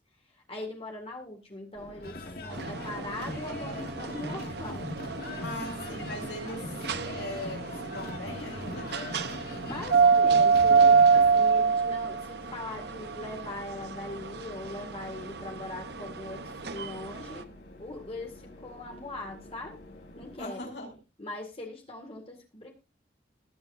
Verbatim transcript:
Aí ele mora na última, então eles são separados e moram no orfão. Ah, sim, mas eles é, estão bem ainda? Mais ou menos, assim, a gente não, se falar de levar ela dali ou levar ele pra morar com algum outro filho longe, eles ficam amuados, sabe? Não querem. Mas se eles estão juntos, eles ficam